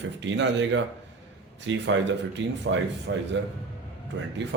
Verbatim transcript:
Fifteen आ जाएगा, three five ज़ा fifteen, five five ज़ा ट्वेंटी फाइव।